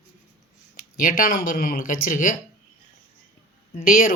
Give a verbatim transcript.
எட்டாம் நம்பர் நம்மளுக்கு கிடச்சிருக்கு. டியர்